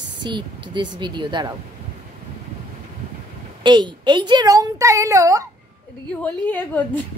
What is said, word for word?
see to this video. দাঁড়াও, এই এই যে রংটা এলো, এটা কি হোলি হে